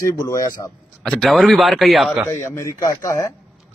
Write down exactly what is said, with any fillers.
से बुलवाया साहब। अच्छा, ड्राइवर भी बाहर का ही आपका? अमेरिका का है।